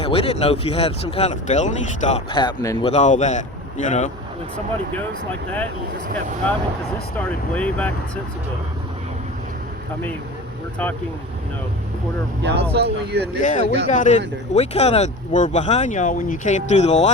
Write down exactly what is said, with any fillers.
We didn't know if you had some kind of felony stop happening with all that, you know. When somebody goes like that, you just kept driving, because this started way back in Simpsonville. I mean, we're talking, you know, quarter of a mile. Yeah, I saw when you initially yeah, we got, got in. Her. We kind of were behind y'all when you came through the light.